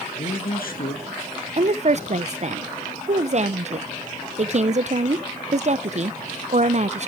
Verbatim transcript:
In the first place, then, who examined you? The king's attorney, his deputy, or a magistrate?